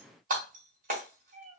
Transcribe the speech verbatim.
(no speech)